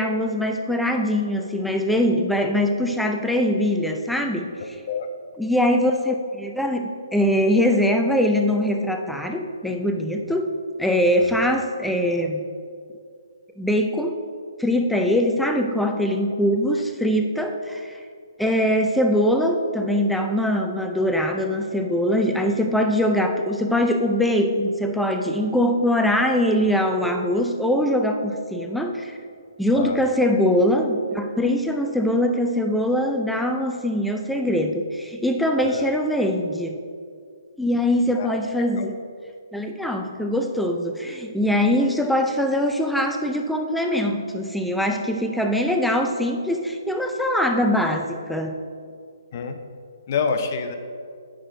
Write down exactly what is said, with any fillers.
umas mais coradinho, assim, mais verde, mais, mais puxado para ervilha, sabe? E aí você pega, é, reserva ele num refratário, bem bonito, é, faz é, bacon, frita ele, sabe? Corta ele em cubos, frita. É, cebola, também dá uma, uma dourada na cebola. Aí você pode jogar, você pode, o bacon, você pode incorporar ele ao arroz ou jogar por cima, junto com a cebola. Capricha na cebola, que a cebola dá, assim, é o segredo. E também cheiro verde. E aí você pode fazer. É legal, fica gostoso. E aí você pode fazer o churrasco de complemento, assim, eu acho que fica bem legal, simples, e uma salada básica. Hum. Não, achei, né?